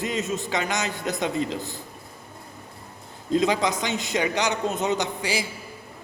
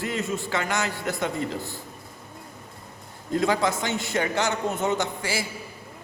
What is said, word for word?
desejos carnais desta vida. Ele vai passar a enxergar com os olhos da fé